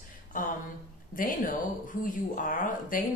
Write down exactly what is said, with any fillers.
Um, they know who you are. They